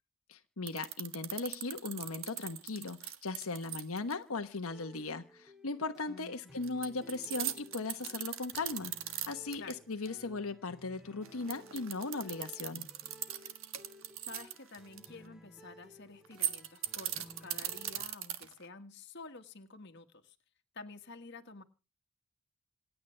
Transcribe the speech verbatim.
Mira, intenta elegir un momento tranquilo, ya sea en la mañana o al final del día. Lo importante es que no haya presión y puedas hacerlo con calma. Así, Claro. escribir se vuelve parte de tu rutina y no una obligación. Sabes que también quiero empezar a hacer estiramientos cortos cada día, aunque sean solo cinco minutos. También salir a tomar